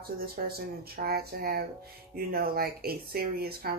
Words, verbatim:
to this person and try to have, you know, like a serious conversation